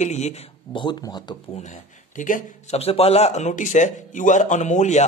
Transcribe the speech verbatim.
के लिए बहुत महत्वपूर्ण है। ठीक है, सबसे पहला नोटिस है, यू आर अनमोल या